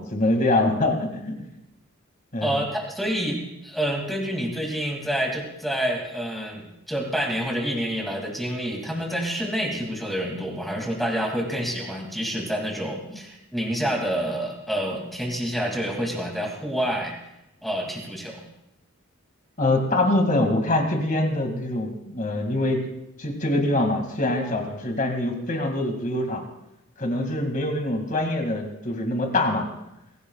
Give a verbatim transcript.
只能这样了。呃，嗯他所以呃，根据你最近在这在呃这半年或者一年以来的经历，他们在室内踢足球的人多吗？还是说大家会更喜欢，即使在那种宁夏的呃天气下，就也会喜欢在户外呃踢足球？呃，大部分我看这边的这种，呃，因为这这个地方嘛，虽然是小城市，但是有非常多的足球场，可能是没有那种专业的，就是那么大嘛。